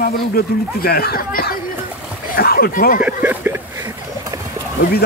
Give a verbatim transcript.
Udah dulu juga.